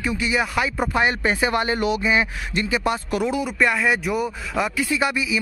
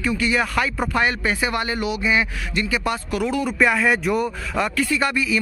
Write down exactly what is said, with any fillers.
क्योंकि ये high profile पैसे वाले लोग हैं जिनके पास करोड़ों रुपया है, जो आ, किसी का भी